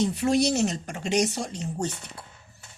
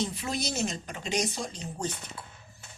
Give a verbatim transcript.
influyen en el progreso lingüístico.